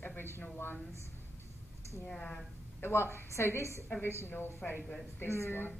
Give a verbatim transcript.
original ones. Yeah. Well, so this original fragrance, this mm. one,